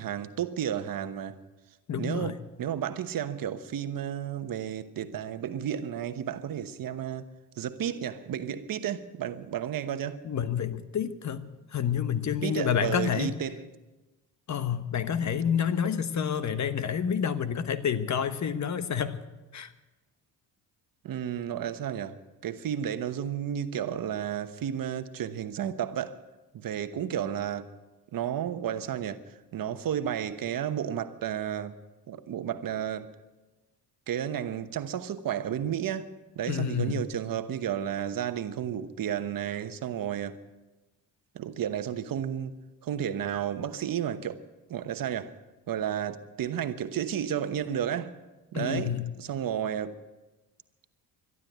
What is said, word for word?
hàng top tier Hàn mà. Đúng Nếu rồi. nếu mà bạn thích xem kiểu phim ờ, về đề tài bệnh viện này thì bạn có thể xem ờ, The Pitt nhỉ, bệnh viện Pitt ấy, bạn bạn có nghe qua chưa? Bệnh viện Tiết hả? Hình như mình chưa nghe, Pitt nhưng ạ, mà bạn có thể P I T. ờ bạn có thể nói nói sơ sơ về đây để biết đâu mình có thể tìm coi phim đó là sao. Ừm, gọi là sao nhỉ? Cái phim đấy nó giống như kiểu là phim ờ, truyền hình dài tập ạ. Về cũng kiểu là nó gọi là sao nhỉ? Nó phơi bày cái bộ mặt à, bộ mặt à, cái ngành chăm sóc sức khỏe ở bên Mỹ á. Đấy, xong thì có nhiều trường hợp như kiểu là gia đình không đủ tiền này, xong rồi à, đủ tiền này xong thì không không thể nào bác sĩ mà kiểu gọi là sao nhỉ, gọi là tiến hành kiểu chữa trị cho bệnh nhân được ấy. Đấy, Ừm, xong rồi